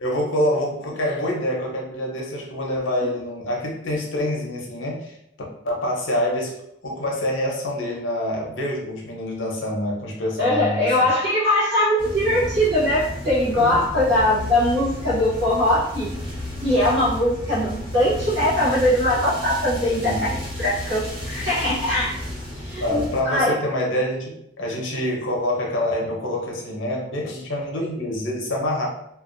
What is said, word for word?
Eu vou colocar, vou, porque é boa ideia, qualquer dia desse, acho que eu vou levar ele num. Aqui tem esse trenzinho assim, né? Pra passear e ver se, qual que vai ser a reação dele na ver os, os meninos dançando, né, com os Aham, personagens eu assim. acho que ele vai achar muito divertido, né? Porque ele gosta da, da música do forró, que, que é uma música dançante, né? Talvez ele vai gostar também da Night Furacão. Para você Ai, ter uma ideia, a gente, a gente coloca aquela, eu coloco assim, né? Bem que a gente chama em dois meses, ele se amarrar.